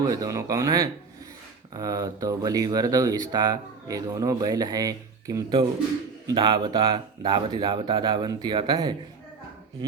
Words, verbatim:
ये दोनों कौन हैं? तो बलि वरदौ स्था, ये दोनों बैल हैं। किम तो धावता, धावती धावता धावंती आता है।